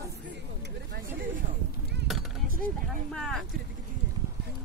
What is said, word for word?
Masih. Masih. Masih.